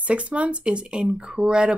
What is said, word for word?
Six months is incredible.